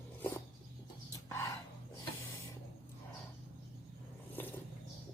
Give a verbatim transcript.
(no speech)